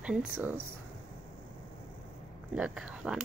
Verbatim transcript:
pencils. Look, one.